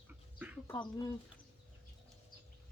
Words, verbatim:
ขอบคุณ